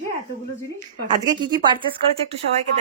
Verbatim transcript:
এতগুলো জিনিস আজকে কি কি পারচেজ করেছে একটু সবাইকে